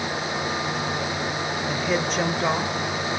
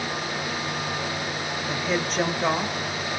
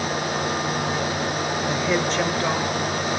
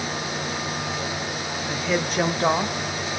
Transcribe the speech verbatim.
The head jumped off.